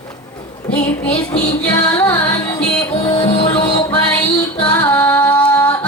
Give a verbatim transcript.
Nipis di jalan di ulu baika